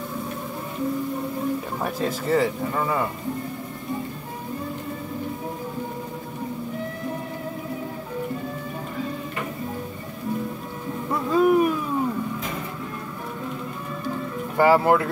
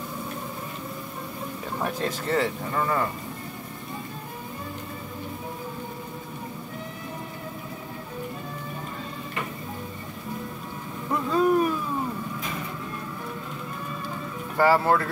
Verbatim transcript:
It might taste good. I don't know. Woohoo! Five more degrees.